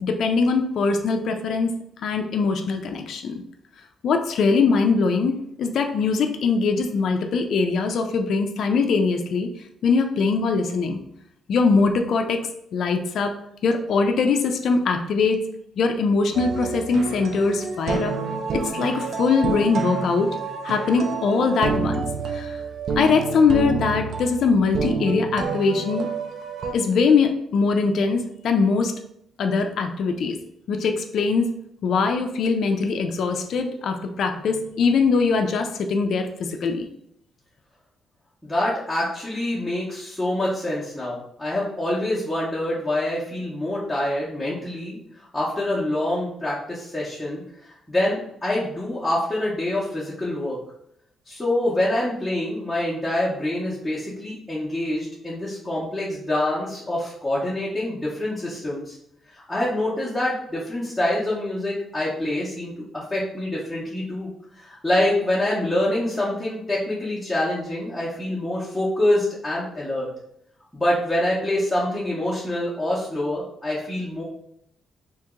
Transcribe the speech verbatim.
depending on personal preference and emotional connection. What's really mind blowing is that music engages multiple areas of your brain simultaneously when you're playing or listening. Your motor cortex lights up, your auditory system activates, your emotional processing centers fire up. It's like a full brain workout happening all that once. I read somewhere that this is a multi area activation is way ma- more intense than most other activities, which explains why you feel mentally exhausted after practice, even though you are just sitting there physically. That actually makes so much sense now. I have always wondered why I feel more tired mentally after a long practice session than I do after a day of physical work. So, when I'm playing, my entire brain is basically engaged in this complex dance of coordinating different systems. I have noticed that different styles of music I play seem to affect me differently too. Like when I'm learning something technically challenging, I feel more focused and alert. But when I play something emotional or slower, I feel more